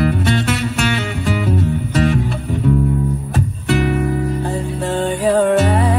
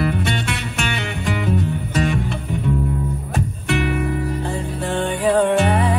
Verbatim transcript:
(no speech)